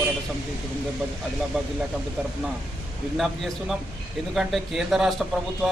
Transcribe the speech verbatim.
పోరాట సమితి కుటుంబ ఆదిలాబాద్ జిల్లా కమిటీ తరఫున విజ్ఞప్తి చేస్తున్నాం. ఎందుకంటే కేంద్ర రాష్ట్ర ప్రభుత్వాలు